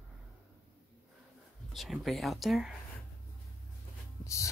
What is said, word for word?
Is there anybody out there? It's